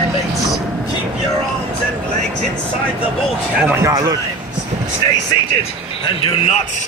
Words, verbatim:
Mates, keep your arms and legs inside the boat at all times. Stay seated and do not